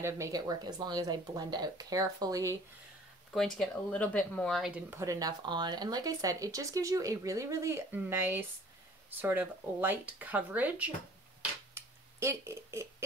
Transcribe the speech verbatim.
of make it work as long as I blend out carefully. I'm going to get a little bit more. I didn't put enough on. And like I said, it just gives you a really, really nice sort of light coverage. It, it,